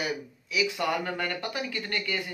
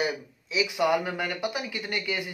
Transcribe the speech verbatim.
एक साल में मैंने पता नहीं कितने केस